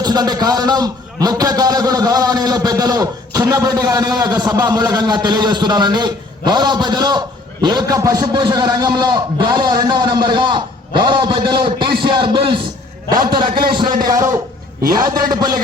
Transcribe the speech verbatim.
వచ్చినట్టే కారణం ముఖ్య కారకుడు గౌరవనీయులు పెద్దలు చిన్నపరెడ్డి గారిని ఒక సభ మూలకంగా తెలియజేస్తున్నానండి. గౌరవ పెద్దలు ఈ యొక్క పశు పోషక రంగంలో డ్రాలో రెండవ నంబర్ గా గౌరవ పెద్దలు TCR bulls doctor Akhilesh Reddy గారు యాదిరెడ్డిపల్లి